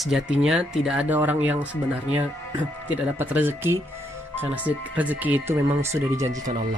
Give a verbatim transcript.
Sejatinya tidak ada orang yang sebenarnya tidak dapat rezeki, karena rezeki itu memang sudah dijanjikan Allah.